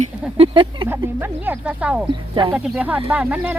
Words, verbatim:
บัดนี้มันเงียบซะเศร้ามันก็สิไปฮอดบ้านมันแน่